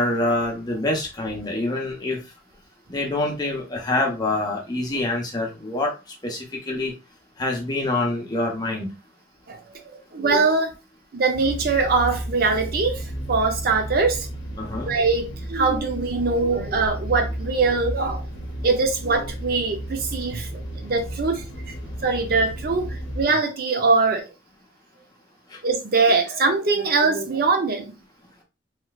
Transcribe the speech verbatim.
are uh, the best kind. Even if they don't ev- have uh, easy answer, what specifically has been on your mind? Well, the nature of reality, for starters, Uh-huh. like how do we know uh, what real it is, what we perceive the truth, sorry, the true reality, or is there something else beyond it?